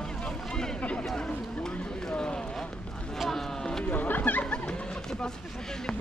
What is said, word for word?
마스크 벗었는데